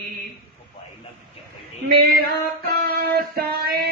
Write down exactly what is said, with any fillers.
मेरा कासा